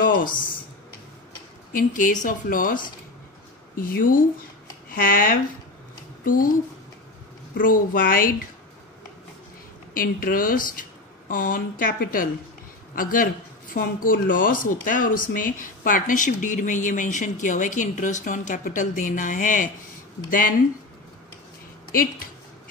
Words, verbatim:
loss. In case of loss, you have to provide interest on capital. अगर form को loss होता है और उसमें पार्टनरशिप डीड में ये मेंशन किया हुआ है कि इंटरेस्ट ऑन कैपिटल देना है, देन इट